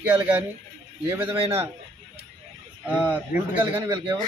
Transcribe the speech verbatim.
విషయాలు కానీ ఏ విధమైన గుంటుకలు కానీ వీళ్ళకి ఎవరు